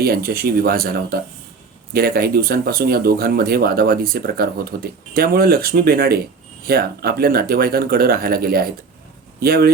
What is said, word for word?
यांच्याशी विवाह झाला होता. गेल्या काही दिवसांपासून या दोघांमध्ये वादावादीचे प्रकार होत होते. त्यामुळे लक्ष्मी बेनाडे ह्या आपल्या नातेवाईकांकडे राहायला गेल्या आहेत. यावेळी